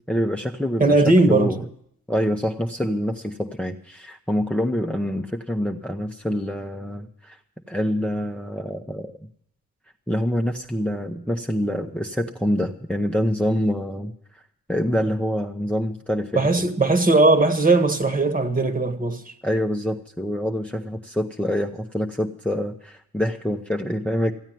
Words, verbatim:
اللي بيبقى شكله كان بيبقى قديم شكله. برضه. ايوه صح، نفس ال... نفس الفترة يعني. هم كلهم بيبقى الفكرة بنبقى نفس ال ال اللي هم نفس ال نفس ال السيت كوم ده يعني، ده نظام، ده اللي هو نظام مختلف يعني. بحس بحسه اه بحسه زي المسرحيات عندنا كده في مصر. ايوه بالظبط، ويقعدوا مش عارف يحط صوت، لا يحط لك صوت آه، ضحك ومش عارف ايه، فاهم؟